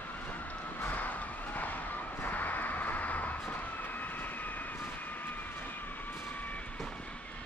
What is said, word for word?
(no speech)